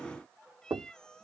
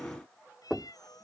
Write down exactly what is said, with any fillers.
(no speech)